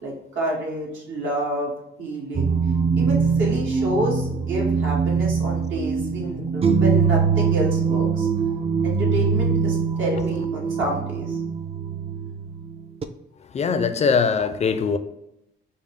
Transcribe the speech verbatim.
like courage, love, healing. Even silly shows give happiness on days when, when nothing else works. Entertainment is therapy on some days. Yeah, that's a great word.